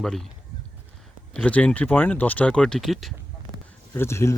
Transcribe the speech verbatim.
বাড়ি। এটা হচ্ছে এন্ট্রি পয়েন্ট, দশ টাকা করে টিকিট। এটা হচ্ছে হিল